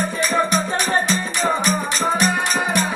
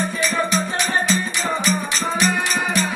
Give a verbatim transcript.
(no speech)